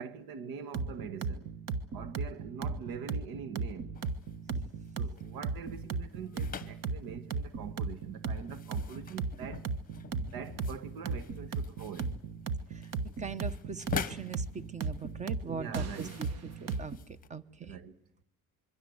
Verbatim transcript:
writing the name of the medicine, or they are not labeling any name. So what they're basically doing, they're actually mentioning the composition, the kind of composition that that particular medicine should hold. The kind of prescription is speaking about, right? What Yeah, doctors right, prescribe. Okay, okay. right.